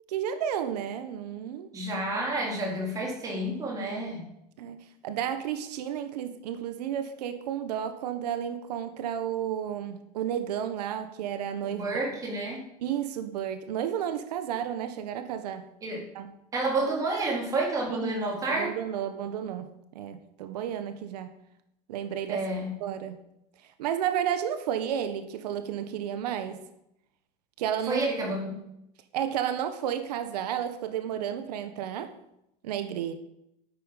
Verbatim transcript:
Que já deu, né? Não... Já, já deu faz tempo, né? É. Da Cristina, inclu- inclusive, eu fiquei com dó quando ela encontra o, o negão lá, que era O noivo dela. Burke, né? Isso, o Burke. Noivo não, eles casaram, né? Chegaram a casar. Ele- Não. Ela abandonou ele, não foi? Que ela abandonou ele no Isso, altar? abandonou, abandonou. É, tô boiando aqui já. Lembrei dessa É. agora. Mas na verdade não foi ele que falou que não queria mais? Que ela Foi não. ele que abandonou. É que ela não foi casar, ela ficou demorando pra entrar na igreja.